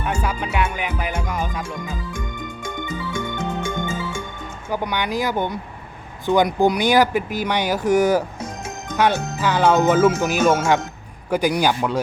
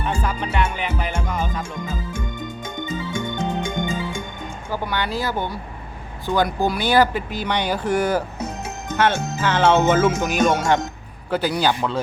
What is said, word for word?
ถ้าซับมันดังแรงไปแล้วก็เอาซับลงครับก็ประมาณนี้ครับผมส่วนปุ่มนี้ครับเป็นปีใหม่ก็คือถ้าถ้าเราวอลลุ่มตรงนี้ลงครับก็จะเงียบหมดเลย